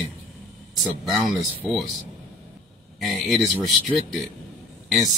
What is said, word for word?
It's a boundless force, and it is restricted. And